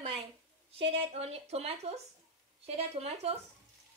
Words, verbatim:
My shredded onion, tomatoes, shredded tomatoes.